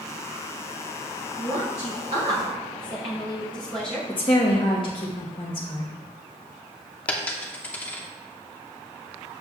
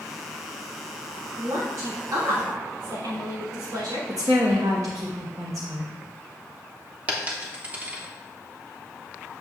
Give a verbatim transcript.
Locked you up, said Emily with displeasure. It's fairly hard to keep my friends apart.